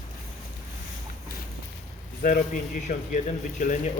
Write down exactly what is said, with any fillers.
zero pięćdziesiąt jeden wycielenie